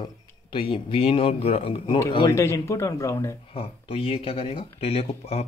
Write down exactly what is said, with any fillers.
तो ये वीन और वोल्टेज इनपुट और ग्राउंड है। हाँ, तो ये क्या करेगा, रिले को